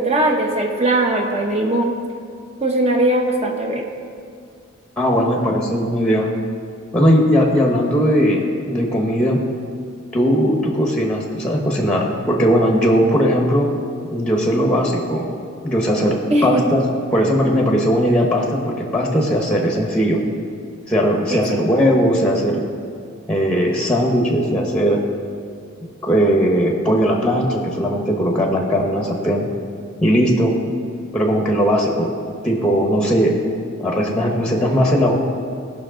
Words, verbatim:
central, desde el flan, el pay de limón, funcionaría bastante bien. Ah, bueno, me parece una idea. Bueno, y, y y hablando de, de comida, ¿tú, tú cocinas? ¿Tú sabes cocinar? Porque bueno, yo, por ejemplo, yo sé lo básico. Yo sé hacer pastas, por eso me, me pareció buena idea pastas, porque pastas sé hacer, es sencillo. Sé, sé hacer huevos, sé hacer eh, sándwiches, sé hacer eh, pollo a la plancha, que solamente colocar la carne en la sartén y listo. Pero como que lo básico, tipo, no sé, recetas, recetas más elaboradas,